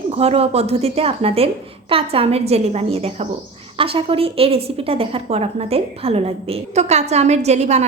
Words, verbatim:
ঘরোয়া পদ্ধতিতে আপনাদের কাঁচা আমের জেলি বানিয়ে দেখাবো। আশা করি এই রেসিপিটা দেখার পর আপনাদের ভালো লাগবে। তো কাঁচা আমের জেলি বানানো